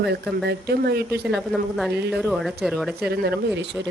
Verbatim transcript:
Welcome back to my YouTube channel. അപ്പോൾ നമുക്ക് നല്ലൊരു ഉടച്ചെറു ഉടച്ചെറു എന്ന് പറയുമ്പോൾ ഏകദേശം ഒരു